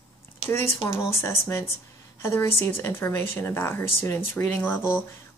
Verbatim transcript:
Through these formal assessments, Heather receives information about her students' reading level,